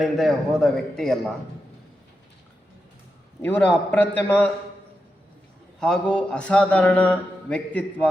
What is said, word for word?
ಹಿಂದೆ ಹೋದ ವ್ಯಕ್ತಿ ಅಲ್ಲ. ಇವರ ಅಪ್ರತಿಮ ಹಾಗೂ ಅಸಾಧಾರಣ ವ್ಯಕ್ತಿತ್ವ